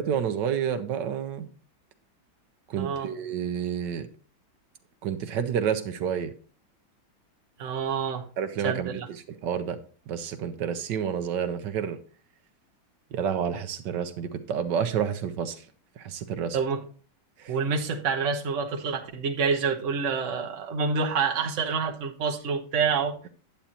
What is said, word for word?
وانا صغير بقى كنت اه. كنت في حتة الرسم شوية. اه عارف ليه ما تصدق لا. كملتش في الحوار ده، بس كنت رسيم وانا صغير انا فاكر. يا لهوي على حصة الرسم دي، كنت ابقى اشهر واحد في الفصل في حصة طب الرسم. ما- والمس بتاع الرسم بقى تطلع تديك جايزة وتقول آه، ممدوح احسن واحد في الفصل وبتاع.